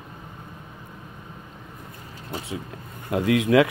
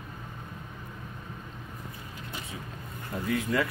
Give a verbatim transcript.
Now these next